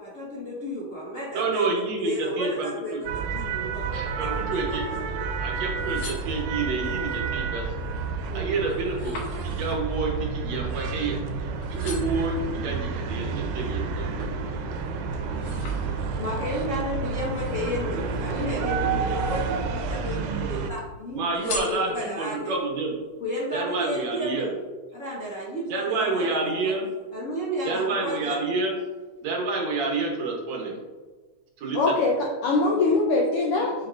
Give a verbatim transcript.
I thought in the two you got met. No, no, you need to get from the two. From the two again. I kept pushing the thing in the evening to think that I get a bit of food. The young boy thinking you have my hair. It's a war, you got to get the thing. My hair can't be young my hair. Ma, you are not people to trouble them. That's why we are here. That's why we are here. That's why we are here. That's why we are here to respond them. To listen. Okay, I'm not going to pay that.